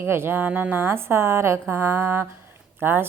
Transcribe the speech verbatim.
गजानना सारखा